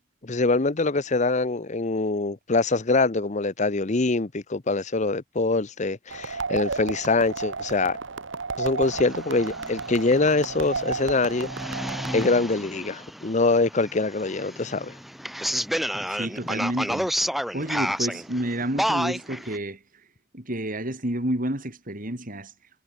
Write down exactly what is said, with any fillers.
Principalmente lo que se dan en plazas grandes como el Estadio Olímpico, Palacio de los Deportes, en el Félix Sánchez, o sea, esos son conciertos porque el que llena esos escenarios es Grande Liga, no es cualquiera que lo llena, usted sabe. This has been an, Sí, an, an, totalmente. another siren Oye, passing. pues me da mucho Bye. gusto que, que hayas tenido muy buenas experiencias.